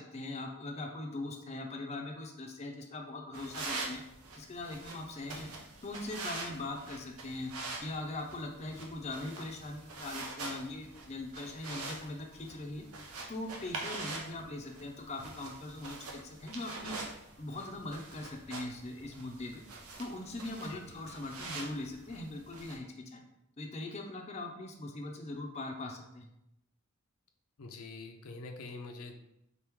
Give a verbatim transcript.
सकते हैं आप अगर आपका कोई दोस्त है या परिवार में कोई सदस्य है जिस पर आप बहुत भरोसा करते हैं, जिसके साथ एकदम आप सहज हैं, तो उनसे बारे में बात कर सकते हैं। या अगर आपको लगता है कि वो ज़्यादा ही परेशानी ये परेशानी लंबे समय तक खींच रही है, तो पेशेवर मदद में आप ले सकते हैं। तो काफ़ी काउंसलर्स और चिकित्सक हैं जो आपकी बहुत ज़्यादा मदद कर सकते हैं इस इस मुद्दे पे, तो उनसे भी आप मदद और समर्थन जरूर ले सकते हैं, बिल्कुल भी ना हिचकिचाएं। तो ये तरीके अपनाकर आप अपनी इस मुसीबत से ज़रूर पार पा सकते हैं। जी, कहीं न कहीं मुझे